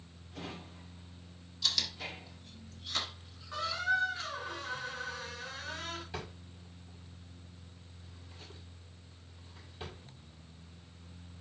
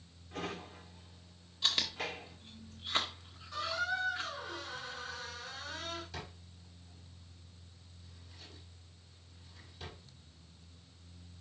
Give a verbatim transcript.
(no speech)